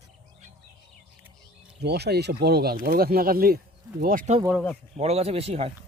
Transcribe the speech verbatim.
রস হয় এইসব বড় গাছ, বড় গাছ না কাটলে রসটাও বড় গাছ বড় গাছে বেশি হয়।